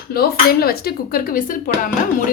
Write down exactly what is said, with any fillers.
low ஃப்ளேமில் வச்சுட்டு குக்கருக்கு whistle போடாமல் மூடி